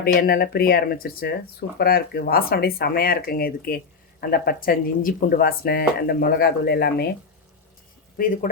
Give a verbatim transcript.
அப்படியே எண்ணெய்லாம் பிரிய ஆரம்பிச்சிருச்சு. சூப்பராக இருக்குது. வாசனை அப்படியே செமையாக இருக்குங்க. இதுக்கே அந்த பச்சை இஞ்சி பூண்டு வாசனை, அந்த மிளகாத்தூள் எல்லாமே. இப்போ இது கூட